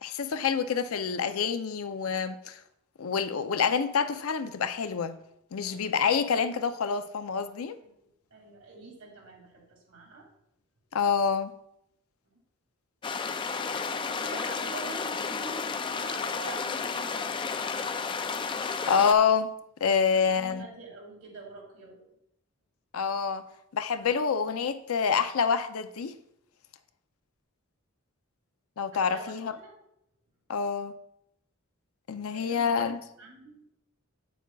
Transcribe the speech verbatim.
إحساسه حلو كده في الأغاني و وال والأغاني بتاعته فعلًا بتبقى حلوة، مش بيبقى أي كلام كده وخلاص، فاهمة قصدي؟ أيوه، إليسا كمان باحب أسمعها. آه. آه، صوتها آآ هادي أوي كده وراقية. آه، باحب له أغنية أحلى واحدة دي. لو أحلى تعرفيها. واحدة؟ آه. إن هي ممكن أسمعها.